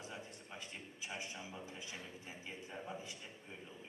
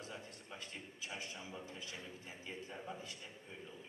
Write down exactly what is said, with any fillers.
Pazartesi başlayıp çarşamba, perşembe biten diyetler var. İşte böyle oluyor.